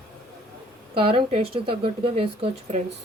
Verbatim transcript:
కారం టేస్ట్ తగ్గట్టుగా వేసుకోవచ్చు ఫ్రెండ్స్.